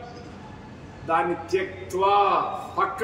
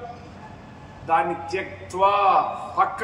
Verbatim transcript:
దాన్ని త్యక్త్వా పక్క